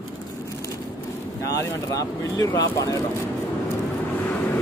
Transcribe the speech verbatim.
ഞാൻ ആദ്യം കണ്ട റാപ്പ് വലിയൊരു റാപ്പാണ് കേട്ടോ.